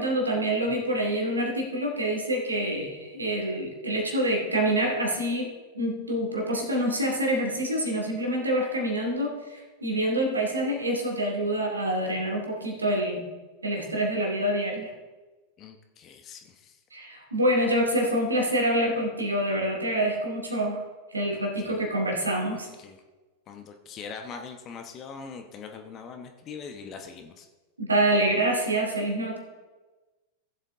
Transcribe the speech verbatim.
También lo vi por ahí en un artículo que dice que el, el hecho de caminar así, mm, tu propósito no sea hacer ejercicio, sino simplemente vas caminando y viendo el paisaje, eso te ayuda a drenar un poquito el, el estrés de la vida diaria. Okey, sí. Bueno, Joxer, fue un placer hablar contigo, de verdad te agradezco mucho el ratico que conversamos. Que cuando quieras más información, tengas alguna duda, me escribes y la seguimos. Dale, gracias, feliz noche.